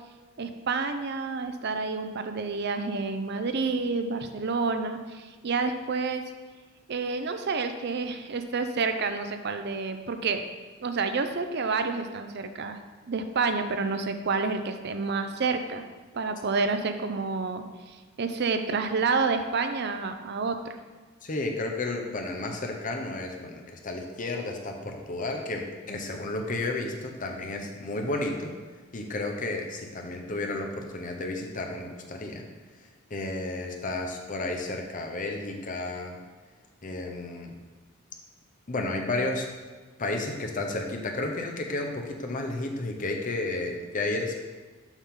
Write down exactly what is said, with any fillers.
España, estar ahí un par de días en Madrid, Barcelona, ya después, eh, no sé, el que esté cerca, no sé cuál de, porque, o sea, yo sé que varios están cerca de España, pero no sé cuál es el que esté más cerca para poder hacer como ese traslado de España a, a otro. Sí, creo que el, bueno, el más cercano es, bueno, que está a la izquierda, está Portugal, que, que según lo que yo he visto también es muy bonito y creo que si también tuviera la oportunidad de visitarlo me gustaría. Eh, estás por ahí cerca Bélgica, em, bueno, hay varios países que están cerquita. Creo que el que queda un poquito más lejitos y que hay que ya ir